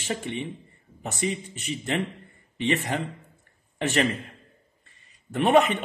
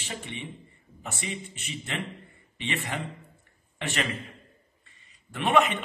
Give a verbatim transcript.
بشكل بسيط جدا ليفهم الجميع. بنلاحظ